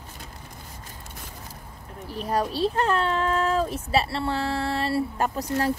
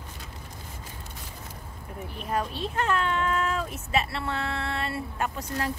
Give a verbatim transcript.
Ihaw-ihaw. Isda naman. Tapos ng